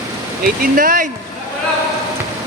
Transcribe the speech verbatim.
eighty-nine!